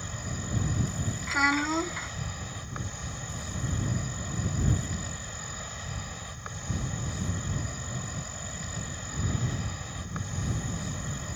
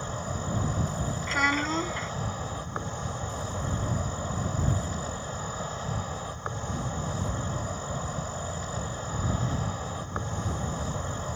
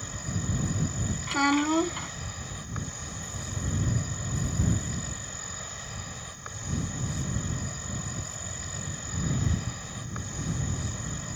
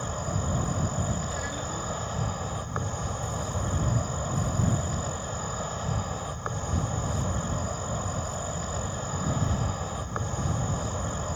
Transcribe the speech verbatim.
Anu